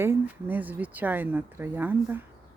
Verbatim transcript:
Незвичайна троянда.